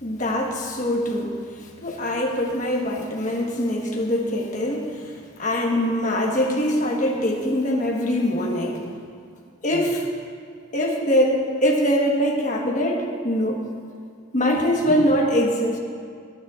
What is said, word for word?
That's so true. So I put my vitamins next to the kettle and magically started taking them every morning. If if they if they're in my cabinet, no. Might as well not exist.